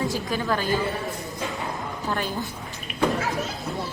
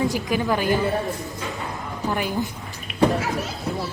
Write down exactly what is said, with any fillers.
ചിക്കന് പറയൂ പറയൂ